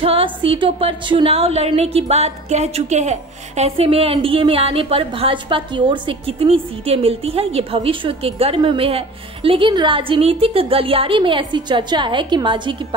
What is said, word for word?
छह सीटों पर चुनाव लड़ने की बात कह चुके हैं। ऐसे में एनडीए में आने पर भाजपा की ओर से कितनी सीटें मिलती है ये भविष्य के गर्म में है, लेकिन राजनीतिक गलियारे में ऐसी चर्चा है कि मांझी की